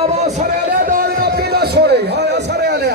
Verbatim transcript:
Vamos a